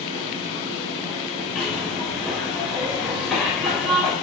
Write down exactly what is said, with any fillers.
(no speech)